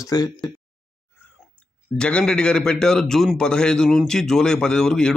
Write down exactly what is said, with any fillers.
జగన్ రెడ్డి గారు పెట్టారు జూన్ పదహైదు నుంచి జూలై పదహైదు వరకు ఏడు